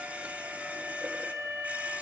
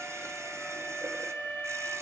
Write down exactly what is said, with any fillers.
(no speech)